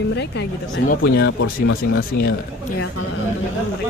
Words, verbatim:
mereka gitu kan. Semua punya porsi masing-masing ya. Ya kalau teman-teman mereka